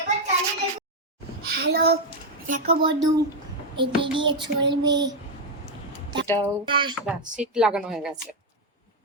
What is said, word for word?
Hello দেখো বন্ধু এটি দিয়ে চলবে, এটাও সিট লাগানো হয়ে গেছে।